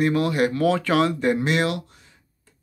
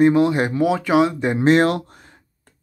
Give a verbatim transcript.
Animals have more chance than male